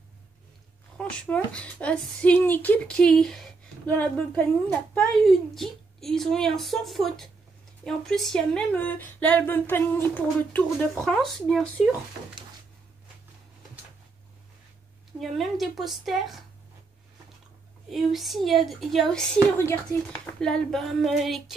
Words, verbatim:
Franchement, euh, c'est une équipe qui, dans la Ball Panic, n'a pas eu dix. Ils ont eu un sans faute. Et en plus, il y a même euh, l'album Panini pour le Tour de France, bien sûr. Il y a même des posters. Et aussi, il y a, il y a aussi, regardez, l'album. Euh,